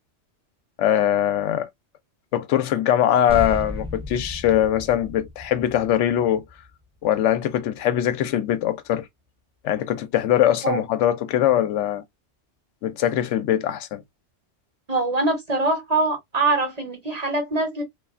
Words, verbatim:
آه، دكتور في الجامعة ما كنتيش آه، مثلا بتحبي تحضري له، ولا انت كنت بتحبي تذاكري في البيت اكتر؟ يعني انت كنت بتحضري اصلا هو محاضرات وكده، ولا بتذاكري في البيت احسن؟ هو انا بصراحة اعرف ان في حالات نزلت